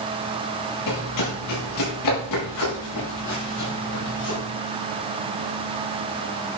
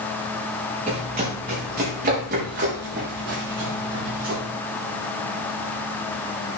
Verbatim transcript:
(no speech)